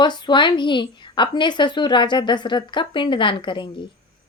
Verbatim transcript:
वो स्वयं ही अपने ससुर राजा दशरथ का पिंडदान करेंगी।